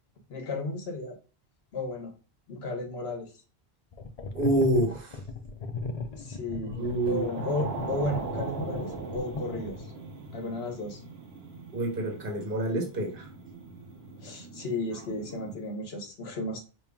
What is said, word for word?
En el carro me gustaría, o bueno, Khaled Morales. Uff. Sí, o, o, o bueno, Khaled Morales o Corridos, alguna de las dos. Uy, pero el Khaled Morales pega. Sí, es que se mantiene muchos, muchos más